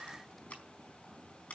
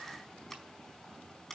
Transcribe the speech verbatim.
(no speech)